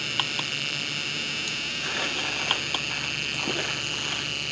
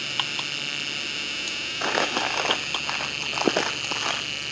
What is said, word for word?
(no speech)